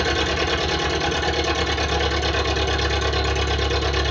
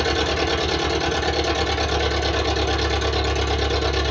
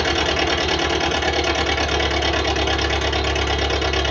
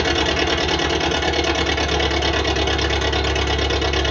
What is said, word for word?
(no speech)